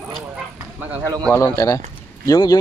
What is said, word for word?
Má cần theo luôn. Qua luôn chạy đây. Dướng dướng